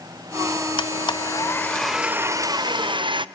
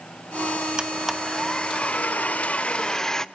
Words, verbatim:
(no speech)